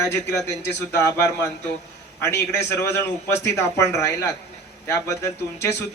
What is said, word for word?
केला त्यांचे सुद्धा आभार मानतो आणि इकडे सर्वजण उपस्थित आपण राहिलात त्याबद्दल तुमचे सुद्धा